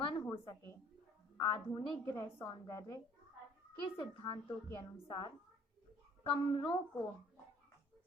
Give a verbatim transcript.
One हो सके। आधुनिक गृह सौंदर्य के सिद्धांतों के अनुसार कमरों को